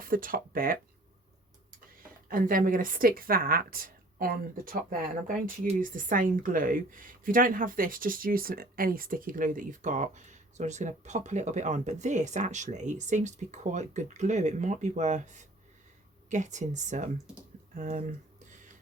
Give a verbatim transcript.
the top bit, and then we're going to stick that on the top there, and I'm going to use the same glue. If you don't have this, just use some, any sticky glue that you've got. So I'm just going to pop a little bit on, but this actually seems to be quite good glue. It might be worth getting some. Um,